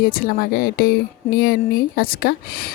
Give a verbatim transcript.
দিয়েছিলাম আগে, এটাই নিয়ে নিই আজকে।